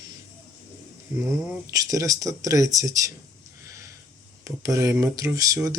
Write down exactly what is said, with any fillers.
Ну, чотириста тридцять по периметру всюди.